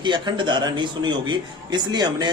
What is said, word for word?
की अखंड धारा नहीं सुनी होगी, इसलिए हमने